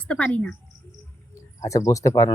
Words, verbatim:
বুঝতে পারি না। আচ্ছা বুঝতে পারো